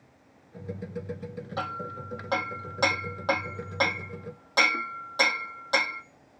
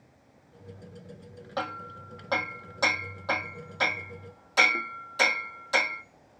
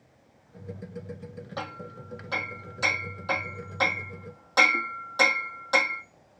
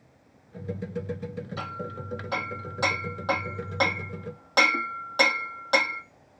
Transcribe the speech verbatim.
(no speech)